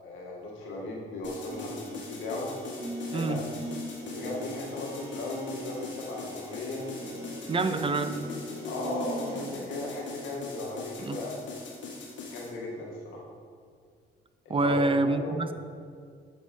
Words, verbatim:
اللطف العميق بيوصل الصوت بتاعه. جامدة خلي بالك. اه حاجة حاجة جامدة جامدة جدا الصراحة. وممكن مثلا